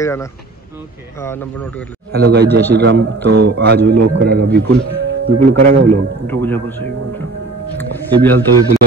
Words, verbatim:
जाना। हाँ number note कर ले। हेलो गाइस, जय श्री राम। तो आज व्लॉग करेगा विपुल। विपुल करेगा व्लॉग। रुक जा बस एक मिनट। ये भी हाल तो विपुल